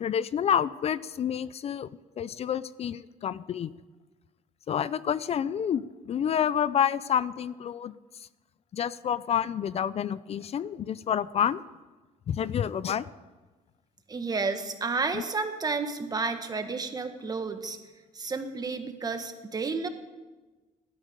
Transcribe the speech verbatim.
Traditional outfits makes uh, festivals feel complete. So I have a question. Do you ever buy something clothes just for fun without an occasion, just for a fun? Have you ever buy? Yes, I sometimes buy traditional clothes simply because they look